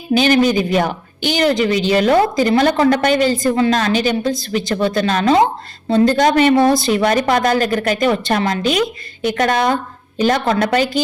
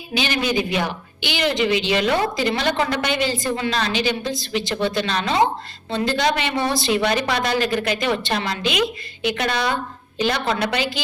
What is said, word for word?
నేను మీ దివ్య. ఈ రోజు వీడియోలో తిరుమల కొండపై వెలిసి ఉన్న అన్ని టెంపుల్స్ చూపించబోతున్నాను. ముందుగా మేము శ్రీవారి పాదాల దగ్గరికి అయితే వచ్చామండి. ఇక్కడ ఇలా కొండపైకి